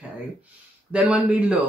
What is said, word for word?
okay? Then when we look